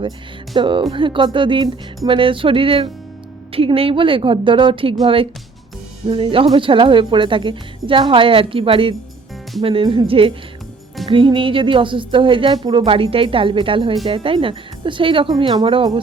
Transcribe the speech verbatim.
তো কতদিন মানে শরীরের ঠিক নেই বলে ঘরদোরও ঠিকভাবে মানে অবছলা হয়ে পড়ে থাকে, যা হয় আর কি। বাড়ির মানে যে গৃহিণী যদি অসুস্থ হয়ে যায় পুরো বাড়িটাই টালবেটাল হয়ে যায়, তাই না? তো সেই রকমই আমারও অবস্থা।